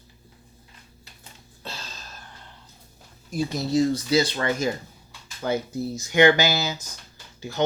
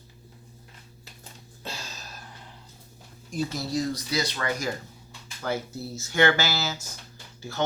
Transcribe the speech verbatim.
you can use this right here, like these hair bands.